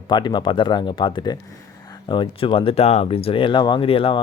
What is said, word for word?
பாட்டிமா பதறாங்க பார்த்துட்டு. வச்சு வந்துட்டான் அப்படின்னு சொல்லி எல்லாம் வாங்கடி எல்லாம்